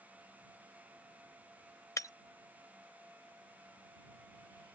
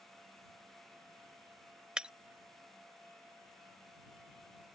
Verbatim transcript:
(no speech)